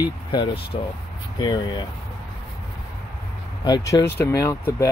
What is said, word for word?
Pedestal area. I chose to mount the back